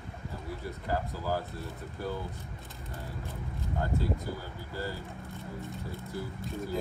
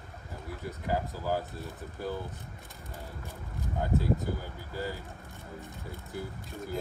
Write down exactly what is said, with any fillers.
and we just capsulized it into pills, and um, I take two every day. I take two, two, two